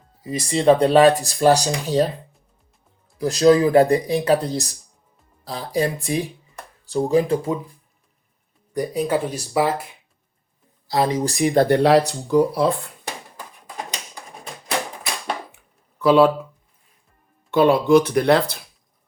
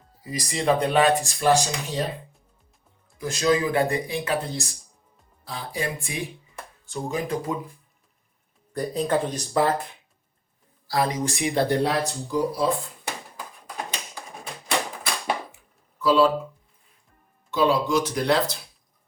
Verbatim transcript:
You see that the light is flashing here to show you that the ink cartridges are empty. So we're going to put the ink cartridges back, and you will see that the lights will go off. Colored color go to the left,